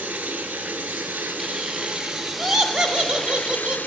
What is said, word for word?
(no speech)